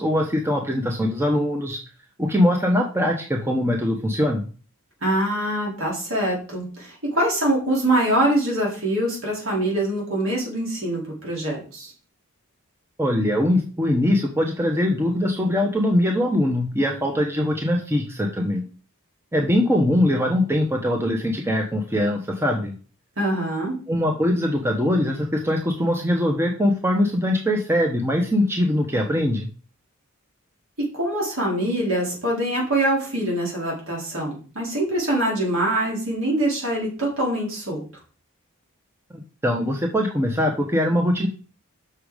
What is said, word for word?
ou assistam apresentações dos alunos, o que mostra na prática como o método funciona. Ah, tá certo. E quais são os maiores desafios para as famílias no começo do ensino por projetos? Olha, o, in- o início pode trazer dúvidas sobre a autonomia do aluno e a falta de rotina fixa também. É bem comum levar um tempo até o adolescente ganhar confiança, sabe? Aham. Com o apoio dos educadores, essas questões costumam se resolver conforme o estudante percebe mais sentido no que aprende. E como as famílias podem apoiar o filho nessa adaptação, mas sem pressionar demais e nem deixar ele totalmente solto? Então, você pode começar por criar uma rotina